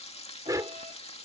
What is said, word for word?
(no speech)